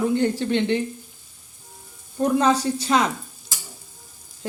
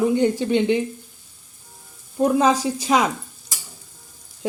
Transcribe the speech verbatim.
घ्यायची भेंडी पूर्ण अशी छान